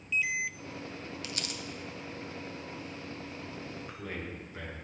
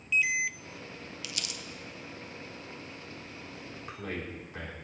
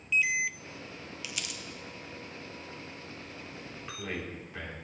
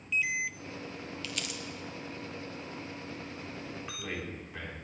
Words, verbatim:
Playback.